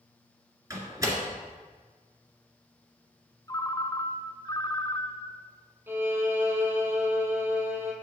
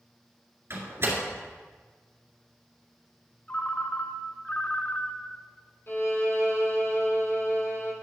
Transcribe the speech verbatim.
(no speech)